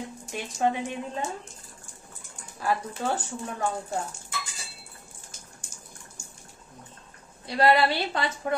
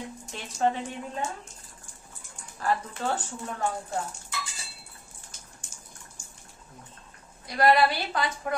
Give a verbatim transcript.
তেজপাতা দিয়ে দিলাম আর দুটো শুকনো লঙ্কা। এবার আমি পাঁচ ফোড়ন